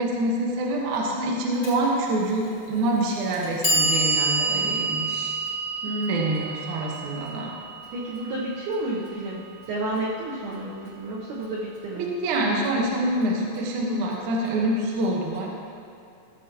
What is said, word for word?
Beslemesinin sebebi aslında içinde doğan çocuğuna bir şeyler besleyeceğinden dolayıymış Hımm. deniyor sonrasında da. Peki burada bitiyor muydu film? Devam etti mi sonra film yoksa burada bitti mi? Bitti yani. Sonra işte mutlu mesut yaşadılar. Zaten ölümsüz oldular.